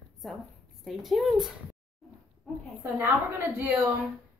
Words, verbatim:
So stay tuned. Okay. So now we're gonna do